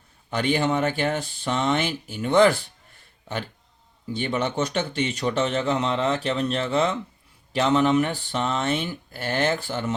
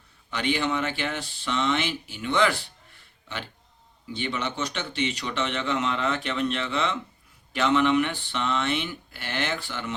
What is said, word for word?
और ये हमारा क्या है, साइन इनवर्स, और ये बड़ा कोष्टक, तो ये छोटा हो जाएगा हमारा, क्या बन जाएगा, क्या माना हमने, साइन एक्स और